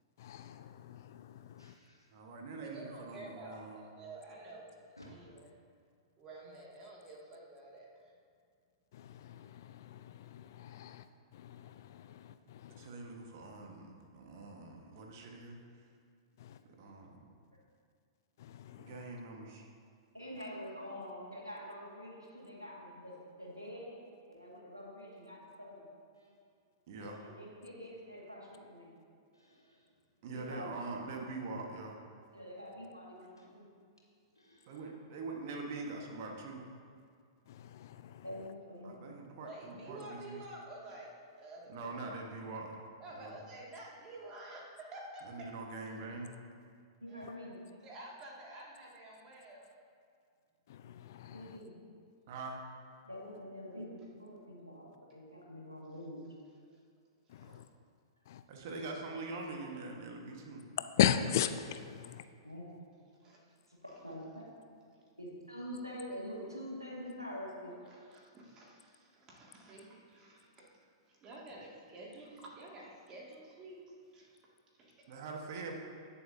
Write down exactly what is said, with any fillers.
Now, right now, they, they don't care about it. No, I know here where I'm at, they don't give a fuck about it. So they looking for um um what the shit is? Um game numbers. They have um they got um rich too. They got the the, the dead. They went to go rich and got the other. Yeah. It, it is very across the street. Yeah, they um they B walk, yeah. Yeah, B walk. They went they went Nelly B got somebody too. Uh, I think in part like, in part B walk, B walk or like uh, no, not that B walk. No, but like not B walk. That nigga no game, man. Yeah, I was about to say I never am well. Huh? I said they got some little young niggas in there, Nelly B too. It's Tuesday, it's Tuesday, Thursday. Y'all got a schedule? Y'all got schedule sweeps? Now how to fail?